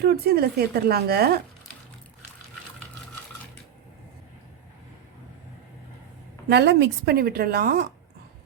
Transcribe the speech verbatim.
ஃப்ரூட்ஸும் இதில் சேர்த்துடலாங்க. நல்லா மிக்ஸ் பண்ணி விட்டுறலாம்.